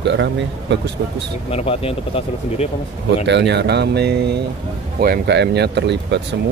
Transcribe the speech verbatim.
Gak rame, bagus-bagus. Manfaatnya untuk peta surut sendiri apa mas? Hotelnya rame, U M K M-nya terlibat semua.